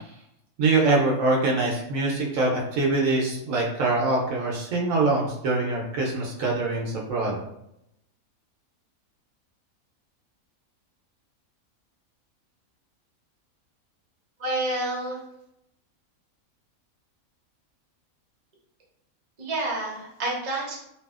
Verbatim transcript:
Do you ever organize musical activities like karaoke or sing alongs during your Christmas gatherings abroad? Well, yeah, I've done